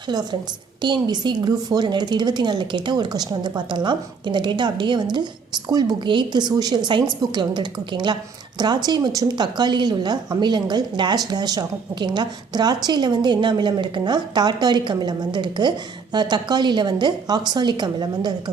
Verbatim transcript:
Hello friends, TNPSC group four ரெண்டாயிரத்தி இருபத்தி நாலில் கேட்ட ஒரு கொஸ்டின் வந்து பார்த்தலாம். இந்த டேட்டா அப்படியே வந்து school book eighth social science புக்கில் வந்து இருக்குது. ஓகேங்களா, திராட்சை மற்றும் தக்காளியில் உள்ள அமிலங்கள் டேஷ் டேஷ் ஆகும். ஓகேங்களா, திராட்சையில் வந்து என்ன அமிலம் இருக்குன்னா டார்டாரிக் அமிலம் வந்து இருக்குது, தக்காளியில் வந்து ஆக்சாலிக் அமிலம் வந்து இருக்குது.